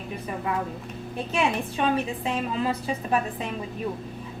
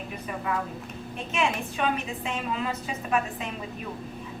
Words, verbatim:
make yourself valued. Again, it's showing me the same, almost just about the same with you.